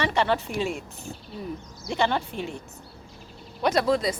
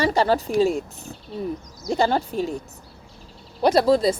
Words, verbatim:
Man cannot feel it. Mm. They cannot feel it. What about the